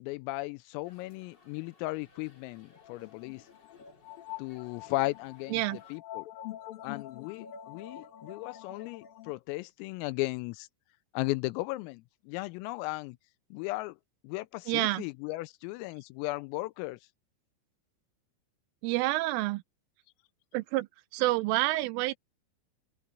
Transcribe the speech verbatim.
they buy so many military equipment for the police to fight against Yeah. the people, and we we we was only protesting against against the government. Yeah, you know, and we are we are Yeah. pacific, we are students, we are workers. Yeah. So why? Why